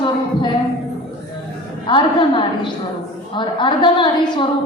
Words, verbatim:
स्वरूप है अर्धनारी स्वरूप, और अर्धनारी स्वरूप